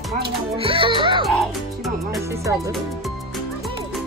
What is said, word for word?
She don't like. She sold it.